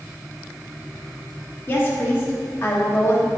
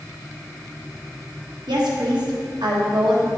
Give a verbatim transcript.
Yes, please. I will